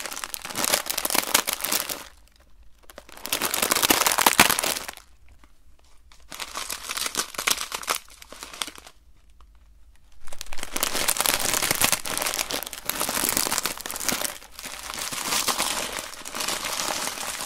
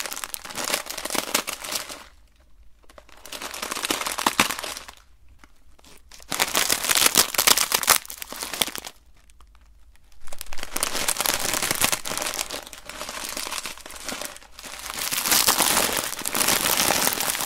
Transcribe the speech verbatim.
(no speech)